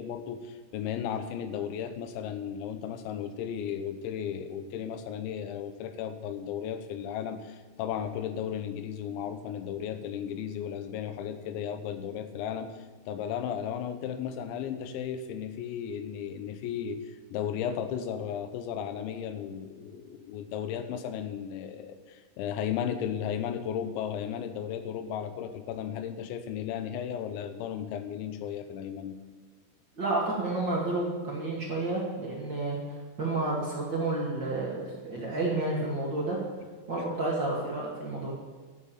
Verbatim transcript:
برضه بما ان عارفين الدوريات، مثلا لو انت مثلا قلت لي قلت لي قلت لي مثلا ايه، قلت لك ايه افضل دوريات في العالم، طبعا هتقول الدوري الانجليزي، ومعروف ان الدوريات الانجليزي والاسباني وحاجات كده هي افضل الدوريات في العالم. طب لو انا لو انا قلت لك مثلا، هل انت شايف ان في ان ان في دوريات هتظهر هتظهر عالميا، و- والدوريات مثلا آه، هيمنه ال- هيمنه اوروبا وهيمنه دوريات اوروبا على كره القدم، هل انت شايف ان لها نهايه ولا يفضلوا مكملين شويه في الهيمنه؟ لا اعتقد ان هم يفضلوا مكملين شويه، لان هم بيستخدموا ال- العلم يعني في الموضوع ده. وانا برضه عايز اعرف ايه رايك في الموضوع ده.